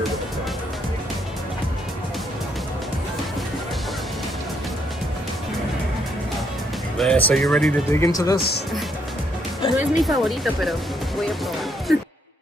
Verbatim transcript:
So you ready to dig into this? No es mi favorito, pero voy a probar.